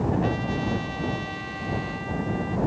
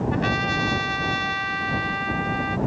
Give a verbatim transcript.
(no speech)